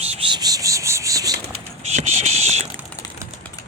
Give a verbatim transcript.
Pişt, pişt, pişt, pişt, pişt, pişt. Şş, şş, şş.